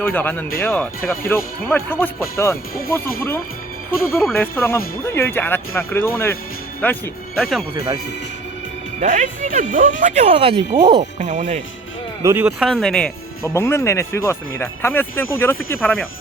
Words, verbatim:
을 잡았는데요. 제가 비록 정말 타고 싶었던 꼬고수 후름 푸드드롭 레스토랑은 문을 열지 않았지만 그래도 오늘 날씨 날씨 한번 보세요. 날씨 날씨가 너무 좋아가지고 그냥 오늘 놀이고 타는 내내 뭐 먹는 내내 즐거웠습니다. 다음에 왔을 땐 꼭 열었을 길 바라며